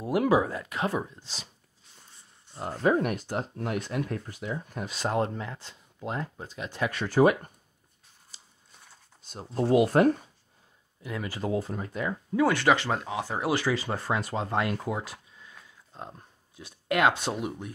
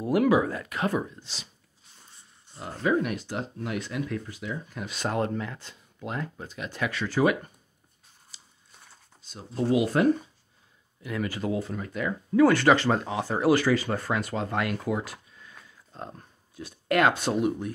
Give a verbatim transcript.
limber that cover is. Uh, very nice, nice end papers there. Kind of solid matte black, but it's got texture to it. So, The Wolfen. An image of the Wolfen right there. New introduction by the author. Illustration by Francois Vaillancourt. Um, just absolutely